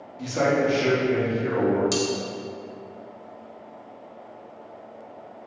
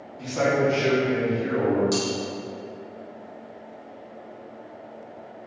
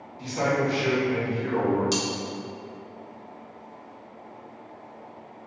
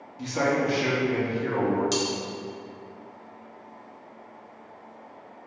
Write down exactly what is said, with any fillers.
Discipleship and Hero Work.